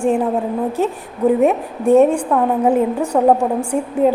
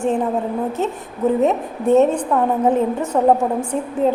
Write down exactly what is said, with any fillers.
செய்யலாம் அவரை நோக்கி குருவே தேவி ஸ்தானங்கள் என்று சொல்லப்படும் சித்